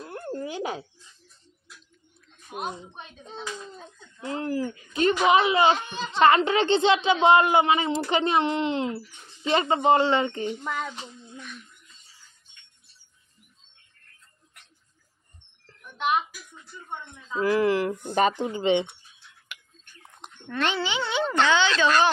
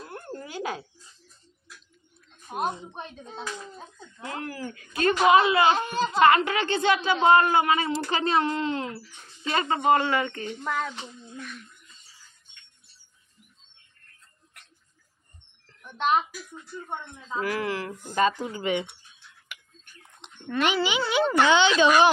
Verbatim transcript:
নাই কি বললো শান্তরে কিছু একটা বললো মানে মুখে নিয়ে কি একটা বললো আর কি দাঁত উঠবে